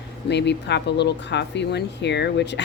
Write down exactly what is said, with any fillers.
Maybe pop a little coffee one here, which